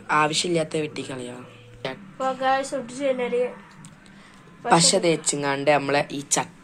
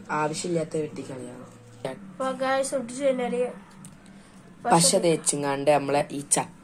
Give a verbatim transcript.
ആവശ്യമില്ലാത്ത വെട്ടിക്കളയാ. പശ തേച്ചിങ്ങാണ്ട് നമ്മളെ ഈ ചട്ടി